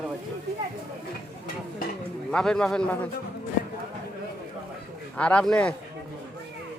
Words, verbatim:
মাফেন মাফেন মাফেন আর আপনি